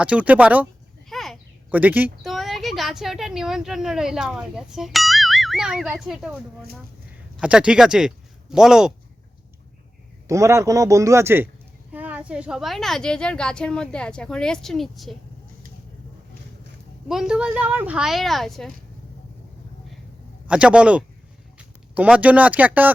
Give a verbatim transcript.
আচ্ছা উঠতে পারো? হ্যাঁ। কই দেখি। তোমাদেরকে গাছে ওঠার নিমন্ত্রণ রইল আমার কাছে। না আমি গাছে এটা উঠবো না। আচ্ছা ঠিক আছে বলো, তোমার আর কোনো বন্ধু আছে? হ্যাঁ আছে, সবাই না যে যার গাছের মধ্যে আছে, এখন রেস্ট নিচ্ছে। বন্ধু বলতে আমার ভাইয়েরা আছে। আচ্ছা বলো, তোমার জন্য আজকে একটা